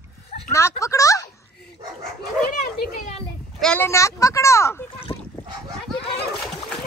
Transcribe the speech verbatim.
नाक पकड़ो, पहले नाक पकड़ो।